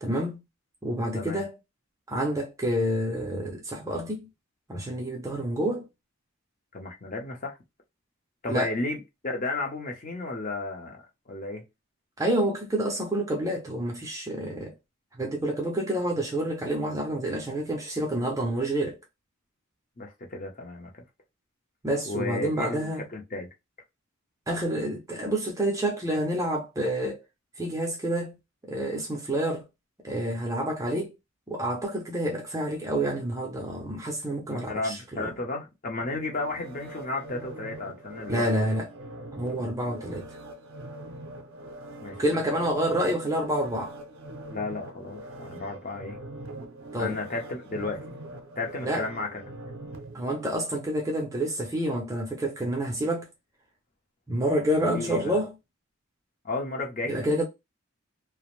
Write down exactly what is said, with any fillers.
تمام. وبعد تمام. كده عندك آه، سحب ارضي علشان نجيب الظهر من جوه. طب ما احنا لعبنا سحب. طب لا ليه ده, ده انا ابوه ماشيين ولا ولا ايه؟ ايوه هو كده كده اصلا كله كابلات، هو مفيش آه، الحاجات دي كلها كابلات كده كده. هقعد اشاور لك عليهم واحده واحده، ما تقلقش، انا كده كده مش هسيبك النهارده، انا موريش غيرك. بس كده تمام يا كابتن. بس وبعدين وايه بعدها الشكل التالت؟ اخر بص تالت شكل هنلعب آه، في جهاز كده آه، اسمه فلاير، آه، هلعبك عليه، واعتقد كده هيبقى كفايه عليك قوي يعني النهارده. حاسس ان ممكن ما العبكش هنلعب الشكل ده. ثلاثة ده؟ طب ما نلغي بقى واحد بنش ونلعب ثلاثة وثلاثة عشان لا لا ال... لا هو أربعة وتلاتة. ماشي يا كلمة كمان كابتن. وأغير رأيي وأخليها أربعة وأربعة. لا لا خلاص أربعة أربعة ايه؟ طيب. أنا تعبت من دلوقتي، تعبت من الكلام لا معاك يا كابتن. هو أنت أصلا كده كده أنت لسه فيه، وأنت أنا فكرة إن أنا هسيبك المرة الجاية بقى إن في شاء ايه بقى؟ الله. اه المرة يبقى الجاية. كده كده